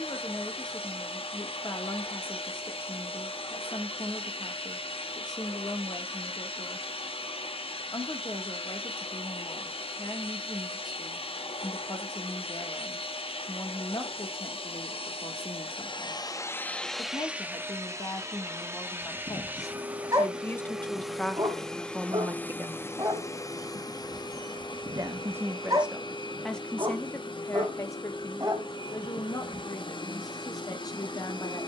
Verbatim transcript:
He was an older sitting room reached by a long passage of steps in the middle, at some corner of the passage, which seemed a long way from the dirt door. Uncle Joseph waited to bring him there, carrying me to the music stool, and depositing me thereon, and wanting not to attempt to read it before singing something. His nature had been in bad humour in moulding my face, so I abused her tools craftily in forming my figure. Down, continued Bradstock. I have consented to prepare a case for opinion, as it will not agree that the music estate should be bound by that